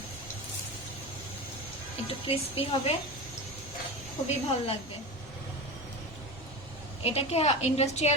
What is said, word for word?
একটু ক্রিস্পি হবে, খুবই ভালো লাগবে। এটাকে ইন্ডাস্ট্রিয়াল